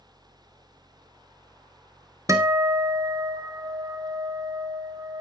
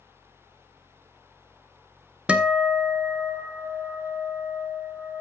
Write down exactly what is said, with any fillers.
(no speech)